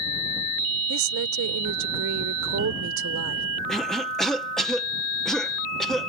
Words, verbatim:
This letter in a degree recalled me to life.